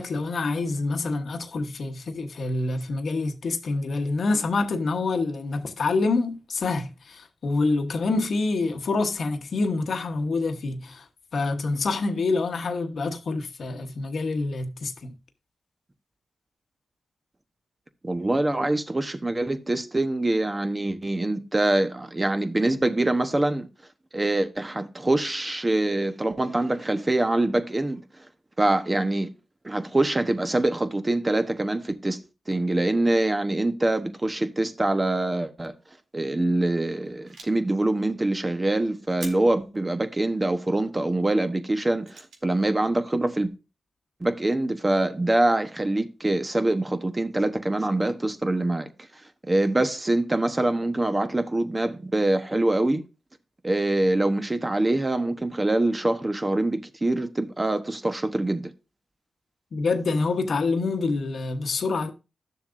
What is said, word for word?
لو انا عايز مثلا ادخل في في في, ال- في مجال التستنج ده، لان انا سمعت ان هو ال- انك تتعلمه سهل، وال- وكمان في فرص يعني كتير متاحة موجودة فيه. فتنصحني بإيه لو أنا حابب أدخل في في مجال التستنج؟ والله لو عايز تخش في مجال التستنج، يعني انت يعني بنسبة كبيرة مثلا آه، هتخش، آه، طالما انت عندك خلفية عن الباك اند، فيعني هتخش هتبقى سابق خطوتين ثلاثة كمان في التستنج، لان يعني انت بتخش التست على التيم الديفلوبمنت اللي شغال، فاللي هو بيبقى باك اند او فرونت او موبايل ابلكيشن. فلما يبقى عندك خبرة في باك اند، فده هيخليك سابق بخطوتين ثلاثه كمان عن باقي التستر اللي معاك. آه، بس انت مثلا ممكن ابعت لك رود ماب آه، حلوه قوي. آه، لو مشيت عليها ممكن خلال شهر شهرين بالكتير تبقى تستر شاطر جدا. بجد يعني هو بيتعلموه بال- بالسرعة؟